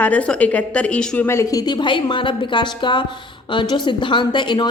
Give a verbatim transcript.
अठारह सौ इकहत्तर ईस्वी में लिखी थी। भाई मानव विकास का जो सिद्धांत है इन्होंने